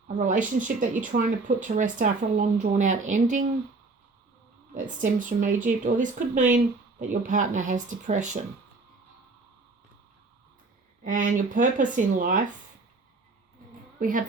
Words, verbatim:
a relationship that you're trying to put to rest after a long drawn-out ending that stems from Egypt, or this could mean that your partner has depression. And your purpose in life, we have